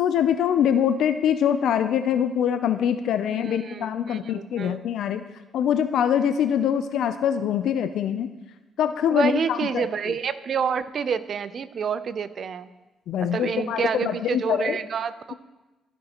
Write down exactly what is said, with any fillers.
तो जब तो हम डिवोटेडली जो टारगेट है वो पूरा कंप्लीट कर रहे हैं, बिना हम्म काम कंप्लीट हम्म के हम्म घर नहीं आ रहे, और वो जो पागल जैसी जो दो उसके आसपास घूमती रहती हैं, कख वो नहीं वही काम चीज है भाई, करती। ये प्रायोरिटी देते हैं जी, प्रायोरिटी देते हैं। बस मतलब जो इनके तुम्हारे को आगे पीछे बदनाम जो करे, रहेगा तो